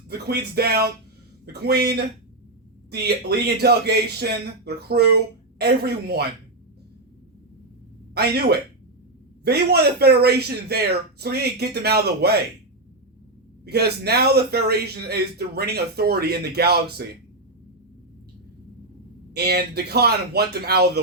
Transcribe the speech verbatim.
The queen's down. The queen, the leading delegation, the crew, everyone. I knew it. They wanted the Federation there so they didn't get them out of the way. Because now the Federation is the reigning authority in the galaxy. And the Khan want them out of the